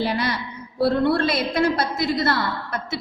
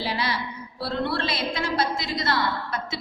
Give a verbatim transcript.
இல்லைன்னா ஒரு நூறுல எத்தனை பத்து இருக்குதான்? பத்து